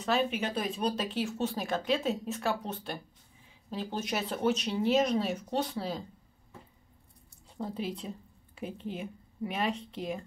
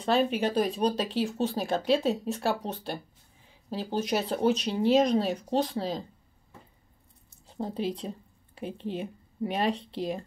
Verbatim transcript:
С вами приготовить вот такие вкусные котлеты из капусты. Они получаются очень нежные, вкусные. Смотрите, какие мягкие.